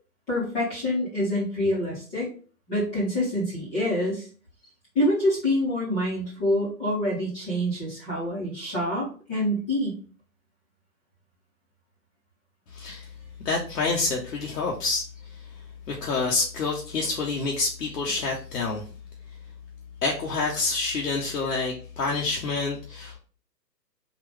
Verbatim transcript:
Perfection isn't realistic, but consistency is. Even just being more mindful already changes how I shop and eat. That mindset really helps because guilt usually makes people shut down. Eco hacks shouldn't feel like punishment